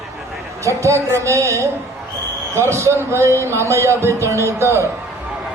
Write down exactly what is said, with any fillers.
છઠ્ઠા ક્રમે કરશનભાઈ મામૈયાભાઈ તરણેતર